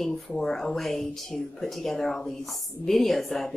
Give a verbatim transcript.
for a way to put together all these videos that I've been